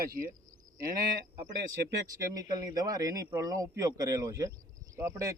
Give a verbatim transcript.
છીએ એણે આપણે સેફેક્સ કેમિકલની દવા રેનિપ્રોલનો ઉપયોગ કરેલો છે. તો આપણે